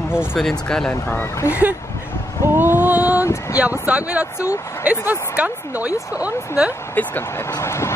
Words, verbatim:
Hoch für den Skyline Park. Und ja, was sagen wir dazu? Ist was ganz Neues für uns, ne? Ist ganz nett.